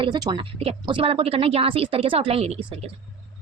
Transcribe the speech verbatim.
तरीके से छोड़ना, ठीक है। उसके बाद आपको क्या करना है, यहाँ से इस तरीके से आउटलाइन लेनी, इस तरीके से